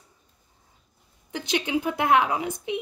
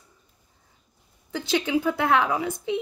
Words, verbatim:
The chicken put the hat on his feet.